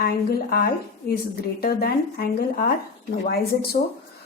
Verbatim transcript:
angle I is greater than angle R. Now why is it so?